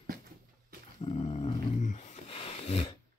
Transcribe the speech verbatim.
Um,